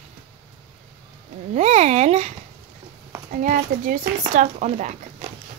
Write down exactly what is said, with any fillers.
And then I'm going to have to do some stuff on the back.